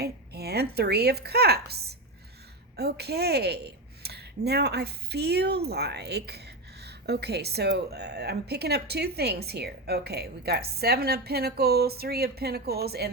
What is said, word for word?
and three of cups. Okay, now I feel like, okay, so uh, I'm picking up two things here. Okay, we got seven of pentacles, three of pentacles, and